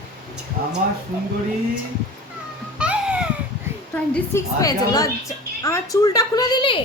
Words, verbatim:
আমার সুন্দরী ছাব্বিশ পেয়েছে লজ্জা। আমার চুলটা খুলে দিলি।